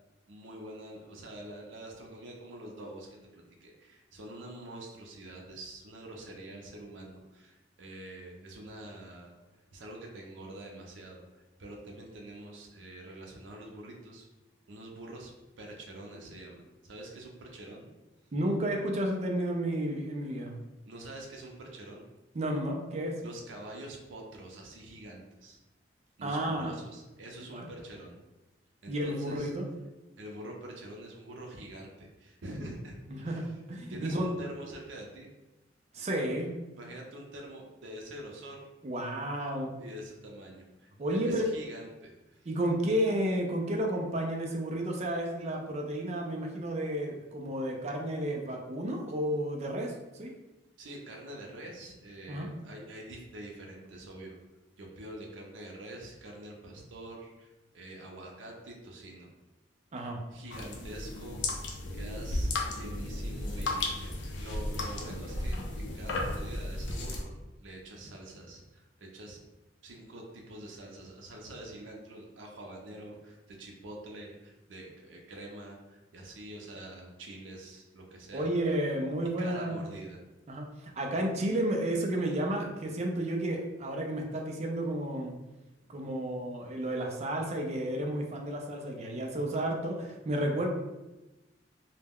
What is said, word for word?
muy buena, o sea, la, la gastronomía como los dogos que te platiqué, son una monstruosidad, es una grosería al ser humano, eh, es una, es algo que te engorda demasiado, pero también tenemos eh, relacionado a los burritos, unos burros percherones se llaman, ¿sabes qué es un percherón? Nunca he escuchado ese término en mi, en mi vida. ¿No sabes qué es un percherón? No, no, no. ¿Qué es? Los caballos potros, así gigantes, Ah, musculosos, eso es un bueno. percherón. ¿Y el Entonces, burrito? el burro percherón es un burro gigante. Y ¿Y tienes un con...? termo cerca de ti. Sí. Imagínate un termo de ese grosor y Wow. de ese tamaño. Oye, Es pero gigante. ¿y con qué, con qué lo acompañan ese burrito? O sea, ¿es la proteína, me imagino, de como de carne de vacuno o de res? ¿Sí? Sí, carne de res. eh, Ajá. hay hay dif- de diferentes, obvio. Yo pido el de carne de res, carne al pastor, eh, aguacate y tocino. Ajá. Gigantesco, quedas llenísimo y lo, lo bueno es que en cada mordida de ese burro le echas salsas, le echas cinco tipos de salsas, salsa de cilantro, ajo habanero, de chipotle, de eh, crema y así, o sea, chiles, lo que sea, Oye, muy y cada buena. mordida. Ajá. Acá en Chile, me- eso que me llama, que siento yo que ahora que me estás diciendo como, como eh, lo de la salsa y que eres muy fan de la salsa y que allá se usa harto, me recuerda.